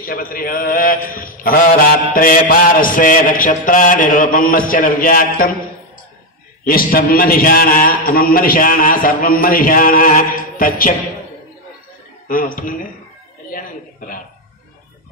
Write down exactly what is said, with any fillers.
अहोरात्रे पारस्वे नक्षत्रादिरूपं मस्य निर्व्याक्तम् इष्टं मदिशाना अमं मदिशाना सर्वं मदिशाना तच्च